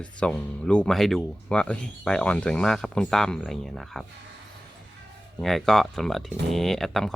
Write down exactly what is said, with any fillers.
ส่งรูปมาให้ดูว่าเอ้ยใบอ่อนสวยมากครับคุณตั้มอะไรเงี้ยนะครับยังไงก็สำหรับทีนี้แอดตั้ม